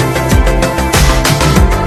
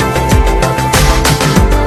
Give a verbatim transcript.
(no speech)